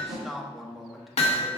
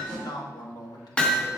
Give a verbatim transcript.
Stop one moment.